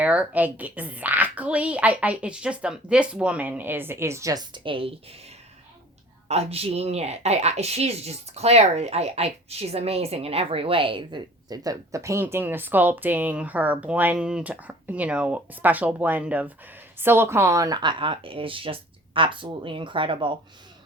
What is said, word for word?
exactly. I, I, it's just, um, this woman is, is just a, a genius. I, I, she's just, Claire, I, I, she's amazing in every way. The, the, the painting, the sculpting, her blend, her, you know, special blend of silicone, I, I, is just absolutely incredible.